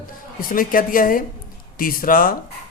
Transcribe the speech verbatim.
इसमें क्या दिया है, तीसरा